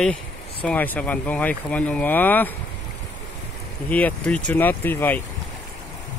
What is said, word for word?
songai saban bong hai khaman oma hi atui chuna tui vai